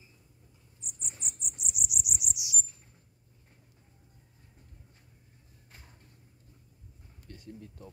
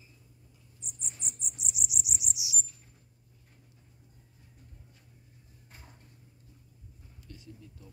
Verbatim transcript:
J C B top.